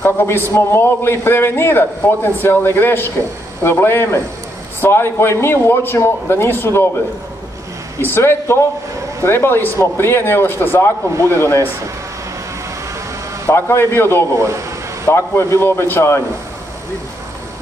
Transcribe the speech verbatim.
kako bismo mogli prevenirati potencijalne greške, probleme, stvari koje mi uočimo da nisu dobre. I sve to trebali smo prije nego što zakon bude donesen. Takav je bio dogovor, takvo je bilo obećanje.